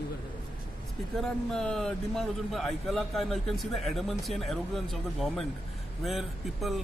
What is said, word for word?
Speakeran uh, demand, I can see the adamance and arrogance of the government, where people